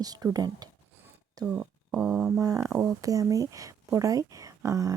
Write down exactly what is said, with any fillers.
Student. তো ও আমা ওকে আমি পড়াই আর